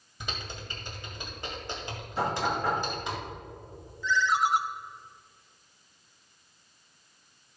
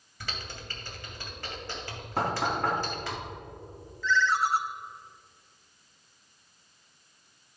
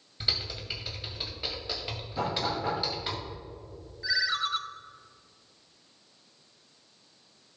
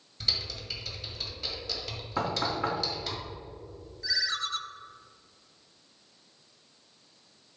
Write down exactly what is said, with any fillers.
(no speech)